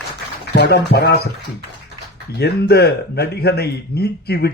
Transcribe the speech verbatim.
படம் பராசக்தி எந்த நடிகனை நீக்கிவிட்டு